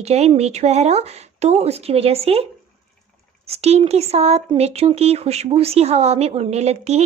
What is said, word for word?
जाए मिर्च वगैरह, तो उसकी वजह से स्टीम के साथ मिर्चों की खुशबू सी हवा में उड़ने लगती है,